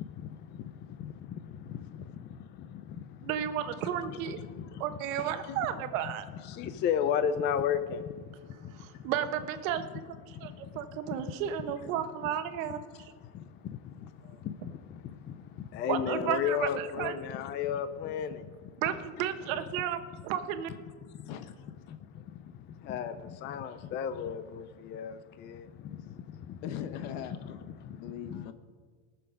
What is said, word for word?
Do you want a Twinkie or do you want Thunderbird? She said, "Why is not working?" Baby, because you can shut the fuck up and shit in the fucking audience. Hey what man, where y'all playing now? How y'all playing it? Bitch, bitch, I hear them fucking had to silence that little goofy ass kid. Leave.